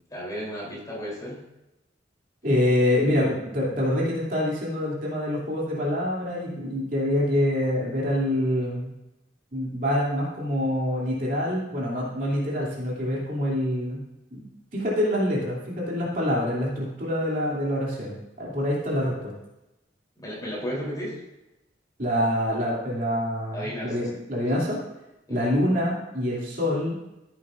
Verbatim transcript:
A ver, una pista puede ser. Eh, mira, ¿te, te acordás que te estaba diciendo del tema de los juegos de palabras y, y que había que ver al... va más como literal, bueno, no, no literal, sino que ver como el... Fíjate en las letras, fíjate en las palabras, en la estructura de la, de la oración. Ah, por ahí está la respuesta. ¿Me la, me la puedes repetir? La, la, la, la, Adivinanza. adi- la adivinanza, la luna y el sol